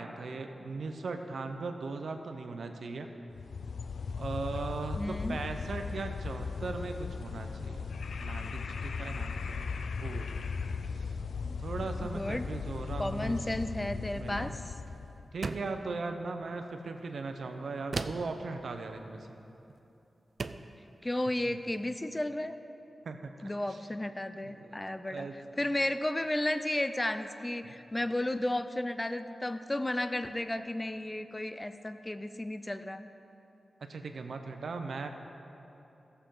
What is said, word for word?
था ये उन्नीस सौ अट्ठानवे और दो हज़ार तो नहीं होना चाहिए, आ, तो पैंसठ या चौहत्तर में कुछ होना चाहिए। थोड़ा सा मैं कंफ्यूज हो रहा हूँ। कॉमन सेंस है तेरे पास? ठीक है यार, तो यार ना मैं फिफ्टी फिफ्टी लेना चाहूँगा यार, दो ऑप्शन हटा दे रहे हैं। क्यों, ये केबीसी चल रहा है? दो ऑप्शन हटा दे, आया बड़ा। फिर मेरे को भी मिलना चाहिए चांस कि मैं बोलूँ दो ऑप्शन हटा दे, तो तब तो मना कर देगा कि नहीं ये कोई ऐसा केबीसी नहीं चल रहा। अच्छा ठीक है, मत हटा, मैं